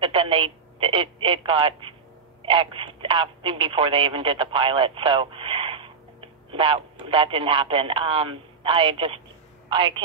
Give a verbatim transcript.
but then they it it got X'd after, before they even did the pilot, so that that didn't happen. Um, I just I.